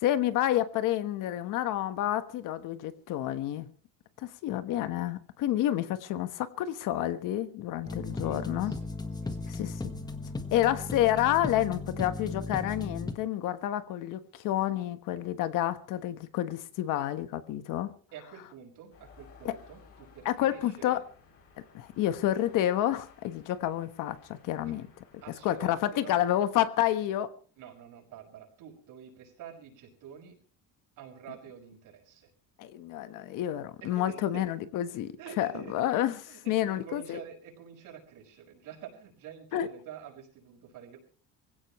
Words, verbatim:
Se mi vai a prendere una roba, ti do due gettoni. Ho detto, sì, va bene. Quindi io mi facevo un sacco di soldi durante il giorno. Sì, sì. E la sera lei non poteva più giocare a niente, mi guardava con gli occhioni, quelli da gatto, degli- con gli stivali, capito? E a quel punto, a quel E punto, tu a quel punto preferisci eh, io sorridevo e gli giocavo in faccia, chiaramente. Perché ascolta, la fatica assolutamente. l'avevo fatta io. No, no, no, Barbara, tu dovevi prestargli i gettoni a un rateo di interesse. E no, no, io ero molto meno di così, cioè, E, co- meno e di così. cominciare, e cominciare a crescere. Già, già in tenera età avresti potuto fare.